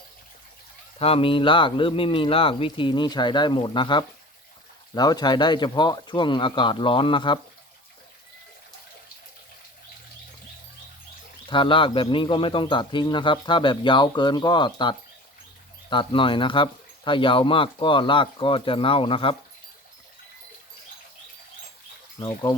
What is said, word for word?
ถ้ามีรากหรือไม่มีรากวิธีนี้ใช้ได้หมดนะครับแล้วใช้ได้เฉพาะช่วงอากาศร้อนนะครับถ้ารากแบบนี้ก็ไม่ต้องตัดทิ้งนะครับถ้าแบบยาวเกินก็ตัดตัดหน่อยนะครับถ้ายาวมากก็รากก็จะเน่านะครับเราก็